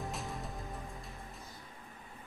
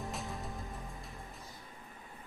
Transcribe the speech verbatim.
(no speech)